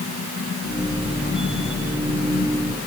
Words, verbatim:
(no speech)